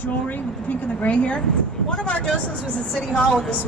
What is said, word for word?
Jewelry with the pink and the gray here. One of our docents was at City Hall with this